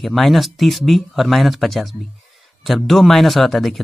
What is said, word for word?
Minus तीस B और minus पचास बी। जब दो माइनस रहता है देखिए